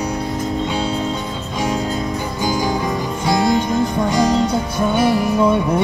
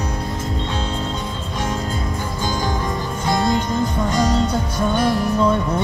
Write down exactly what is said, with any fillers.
只准分得真愛會